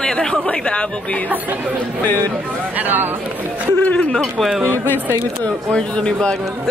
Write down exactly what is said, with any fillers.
They don't like the Applebee's food at all. No puedo. Can you please take me to the orange juice and black one?